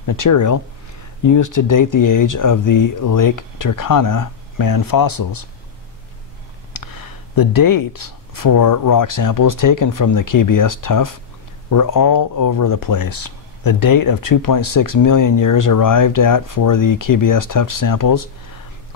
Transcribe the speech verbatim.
material used to date the age of the Lake Turkana man fossils. The dates for rock samples taken from the K B S tuff were all over the place. The date of two point six million years arrived at for the K B S tuff samples